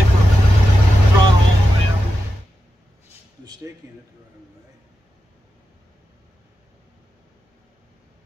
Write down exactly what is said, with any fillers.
Throttle and mistake in it right away.